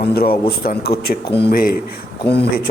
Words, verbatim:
চন্দ্র অবস্থান করছে কুম্ভে কুম্ভে